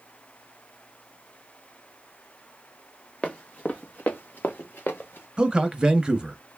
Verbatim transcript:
Pocock, Vancouver.